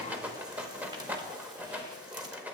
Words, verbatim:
(no speech)